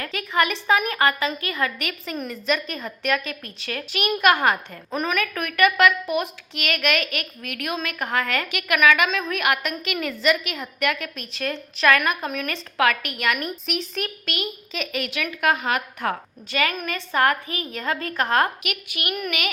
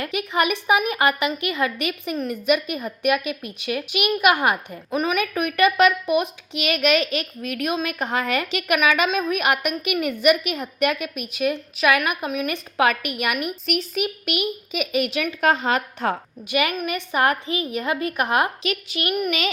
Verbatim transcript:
कि खालिस्तानी आतंकी हरदीप सिंह निज्जर की हत्या के पीछे चीन का हाथ है। उन्होंने ट्विटर पर पोस्ट किए गए एक वीडियो में कहा है कि कनाडा में हुई आतंकी निज्जर की हत्या के पीछे चाइना कम्युनिस्ट पार्टी यानी सी सी पी के एजेंट का हाथ था। जैंग ने साथ ही यह भी कहा कि चीन ने